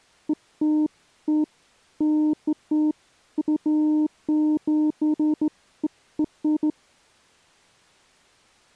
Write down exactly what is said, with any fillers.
(no speech)